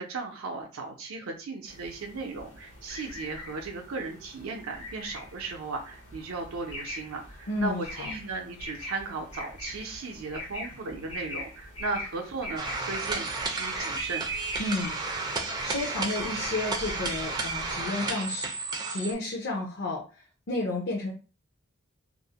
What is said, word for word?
账号啊，早期和近期的一些内容细节和这个个人体验感变少的时候啊，你就要多留心了。那我嗯，好，建议呢，你只参考早期细节的丰富的一个内容，那合作呢，推荐需谨慎。嗯。收藏的一些这个呃体验账式体验师账号内容变成